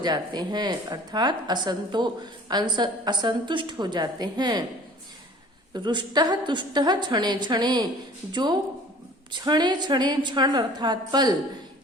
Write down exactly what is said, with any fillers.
जाते हैं, अर्थात असंतो असंतुष्ट हो जाते हैं। रुष्टः तुष्टः क्षणे क्षणे, जो क्षणे क्षणे क्षण अर्थात पल